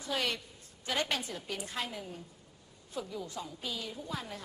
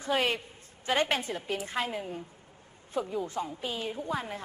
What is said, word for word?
เคยจะได้เป็นศิลปินค่ายหนึ่งฝึกอยู่สองปีทุกวันเลยค่ะ